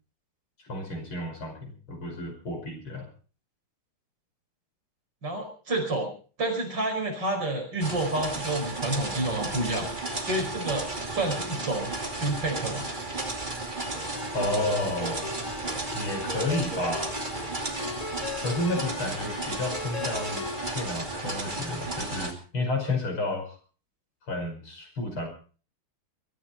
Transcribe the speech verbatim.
风险金融商品，而不是货币这样。然后这种，但是它因为它的运作方式跟我们传统金融的不一样，所以这个算是一种 fintech 嘛。哦，也可以吧。可是那个感觉比较偏向电脑科学，就是因为它牵扯到很复杂